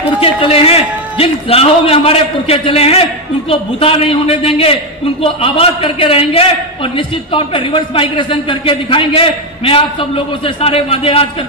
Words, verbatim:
पुरखे चले हैं, जिन राहों में हमारे पुरखे चले हैं उनको बुता नहीं होने देंगे, उनको आबाद करके रहेंगे और निश्चित तौर पर रिवर्स माइग्रेशन करके दिखाएंगे। मैं आप सब लोगों से सारे वादे आज कर